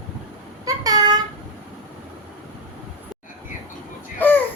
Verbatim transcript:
Tata.